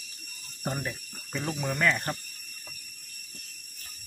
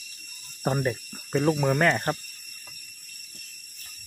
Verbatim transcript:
ตอนเด็กเป็นลูกมือแม่ครับ